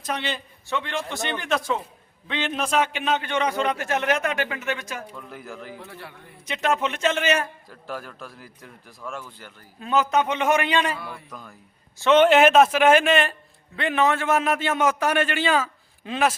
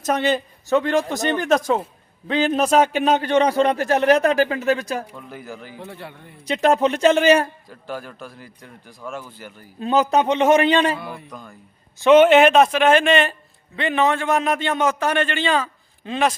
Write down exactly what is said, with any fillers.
ਚਾਂਗੇ ਸੋ ਵੀਰੋ ਤੁਸੀਂ ਵੀ ਦੱਸੋ ਵੀ ਨਸ਼ਾ ਕਿੰਨਾ ਕੁ ਜੋਰਾਂ ਸ਼ੋਰਾਂ ਤੇ ਚੱਲ ਰਿਹਾ ਤੁਹਾਡੇ ਪਿੰਡ ਦੇ ਵਿੱਚ? ਫੁੱਲ ਹੀ ਚੱਲ ਰਹੀ, ਫੁੱਲ ਚੱਲ ਰਹੀ। ਚਿੱਟਾ ਫੁੱਲ ਚੱਲ ਰਿਹਾ, ਚਿੱਟਾ ਜੁੱਟਾ ਸਨੀਚਰ ਵਿੱਚ ਸਾਰਾ ਕੁਝ ਚੱਲ ਰਹੀ। ਮੌਤਾਂ ਫੁੱਲ ਹੋ ਰਹੀਆਂ ਨੇ, ਮੌਤਾਂ ਜੀ। ਸੋ ਇਹ ਦੱਸ ਰਹੇ ਨੇ ਵੀ ਨੌਜਵਾਨਾਂ ਦੀਆਂ ਮੌਤਾਂ ਨੇ ਜਿਹੜੀਆਂ ਨਸ਼ੇ